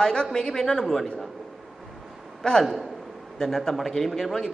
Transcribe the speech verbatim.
එකක් මේකේ පෙන්වන්න පුළුවන් නිසා. පැහැදිලිද? දැන් නැත්තම් මට කෙලින්ම කියන්න පුළුවන්